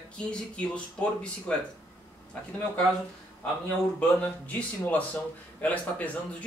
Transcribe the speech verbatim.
quinze quilos por bicicleta. Aqui no meu caso, a minha Urbana de simulação, ela está pesando de